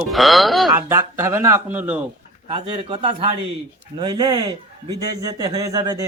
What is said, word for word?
আর ডাকতে হবে না কোনো লোক, কাজের কথা ছাড়ি, নইলে বিদেশ যেতে হয়ে যাবে।